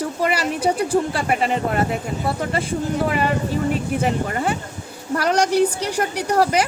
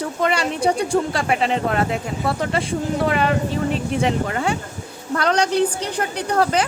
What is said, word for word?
উপরে আর নিচে হচ্ছে ঝুমকা প্যাটার্নের করা, দেখেন কতটা সুন্দর আর ইউনিক ডিজাইন করা। হ্যাঁ, ভালো লাগলে স্ক্রিনশট নিতে হবে।